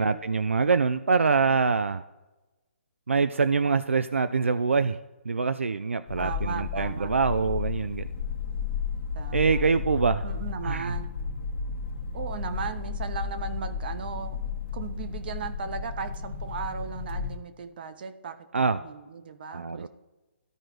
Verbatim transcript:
Natin yung mga gano'n para maibsan yung mga stress natin sa buhay. 'Di ba kasi yun nga parati Tama, naman tayong tama. trabaho, ganyan, gan Eh, Tama. kayo po ba? Mm, naman. Oo naman, minsan lang naman mag-ano, kung bibigyan lang talaga kahit sampung araw lang na unlimited budget, bakit naman Ah, hindi, 'di ba? Pwes araw